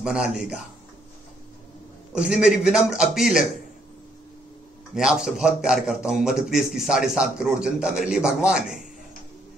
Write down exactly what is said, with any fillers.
बना लेगा। उसने मेरी विनम्र अपील है, मैं आपसे बहुत प्यार करता हूं। मध्य प्रदेश की साढ़े सात करोड़ जनता मेरे लिए भगवान है।